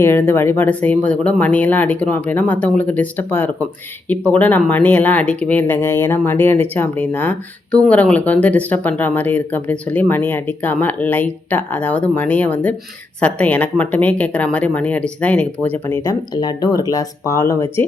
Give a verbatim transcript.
எழுந்து வழிபாடு செய்யும்போது கூட மணியெல்லாம் அடிக்கிறோம் அப்படின்னா மற்றவங்களுக்கு டிஸ்டர்பாக இருக்கும். இப்போ கூட நான் மணியெல்லாம் அடிக்கவே இல்லைங்க. ஏன்னா மணி அடித்தேன் அப்படின்னா தூங்குறவங்களுக்கு வந்து டிஸ்டர்ப் பண்ணுற மாதிரி இருக்குது அப்படின்னு சொல்லி மணி அடிக்காமல் லைட்டாக, அதாவது மணியை வந்து சத்தம் எனக்கு மட்டுமே கேட்குற மாதிரி மணி அடித்து தான் எனக்கு பூஜை பண்ணிட்டேன். லட்டும் ஒரு கிளாஸ் பாலும் வச்சு